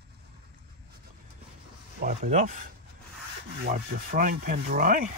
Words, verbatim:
Wipe it off. Wipe the frying pan dry.